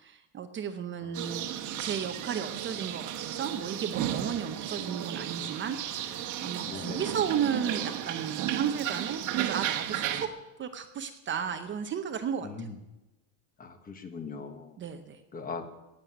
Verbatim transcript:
어떻게 보면 제 역할이 없어진 것 같아서, 뭐 이게 뭐 영원히 없어지는 건 아니지만 아마 거기서 오는 약간 상실감에, 그래서 아 나도 소속을 갖고 싶다 이런 생각을 한 것 같아요. 음. 아 그러시군요. 네네. 그 아